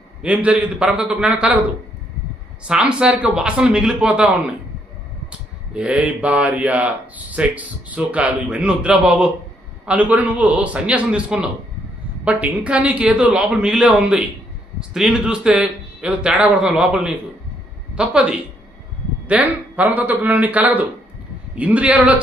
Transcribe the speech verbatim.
ఏం జరిగింది? పరమతత్వ జ్ఞానం కలగదు. సాంసారిక వాసనలు మిగిలిపోతా ఉన్నాయి. ఏ భార్య, సెక్స్, సుఖాలు ఇవన్నీ వద్దురా బాబు అనుకొని నువ్వు సన్యాసం తీసుకున్నావు. బట్ ఇంకా నీకు ఏదో లోపల మిగిలే ఉంది. స్త్రీని చూస్తే ఏదో తేడా పడుతుంది లోపల, నీకు తప్పది. దెన్ పరమతత్వ జ్ఞానం నీకు కలగదు. ఇంద్రియాలలో